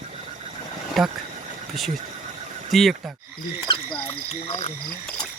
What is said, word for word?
टाक पिशवी ती एक टाक.